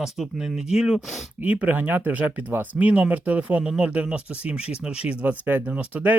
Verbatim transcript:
наступну неділю і приганяти вже під вас. Мій номер телефону нуль дев'яносто сім шістсот шість двадцять п'ять дев'яносто дев'ять.